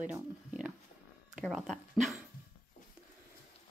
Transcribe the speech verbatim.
really don't, you know, care about that.